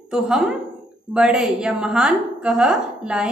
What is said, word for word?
तो हम बड़े या महान कहलाएंगे।